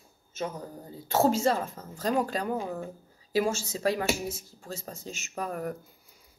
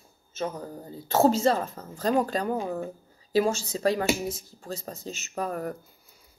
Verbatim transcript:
Genre, euh, elle est trop bizarre la fin, vraiment, clairement. Euh... Et moi, je sais pas imaginer ce qui pourrait se passer. Je suis pas, euh...